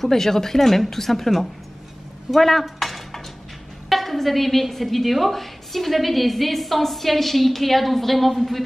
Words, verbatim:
Du coup, bah, j'ai repris la même, tout simplement. Voilà. J'espère que vous avez aimé cette vidéo. Si vous avez des essentiels chez Ikea dont vraiment vous pouvez